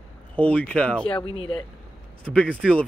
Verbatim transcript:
Holy cow. Yeah, we need it. It's the biggest deal of